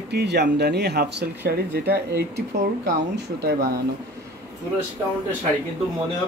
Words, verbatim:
একটি Jamdani half silk sari, যেটা eighty four count সুতায় বানানো। চুরাশি কাউন্টের শাড়ি, কিন্তু মনে